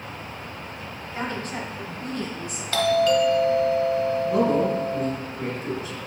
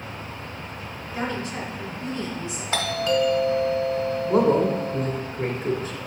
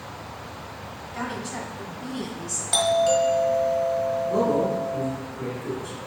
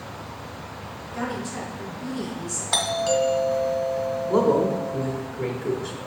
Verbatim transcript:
Gary checked with obedience. Lobo with great courage.